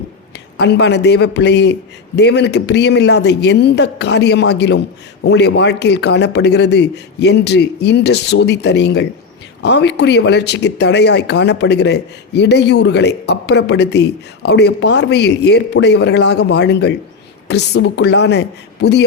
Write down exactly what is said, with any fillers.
அன்பான தேவ பிள்ளையே, தேவனுக்கு பிரியமில்லாத எந்த காரியமாகிலும் உங்களுடைய வாழ்க்கையில் காணப்படுகிறது என்று இன்று சோதித்தறியுங்கள். ஆவிக்குரிய வளர்ச்சிக்கு தடையாய் காணப்படுகிற இடையூறுகளை அப்புறப்படுத்தி அவருடைய பார்வையில் ஏற்புடையவர்களாக வாழுங்கள். கிறிஸ்துவுக்குள்ளான புதிய